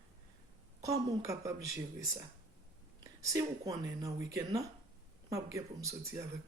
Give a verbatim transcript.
Comment capable de gérer ça? Si vous connaissez dans le week-end, je vais vous sortir avec